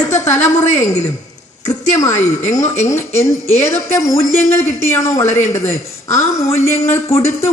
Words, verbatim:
അടുത്ത തലമുറയെങ്കിലും കൃത്യമായി എങ്ങ ഏതൊക്കെ മൂല്യങ്ങൾ കിട്ടിയാണോ വളരേണ്ടത് ആ മൂല്യങ്ങൾ കൊടുത്ത്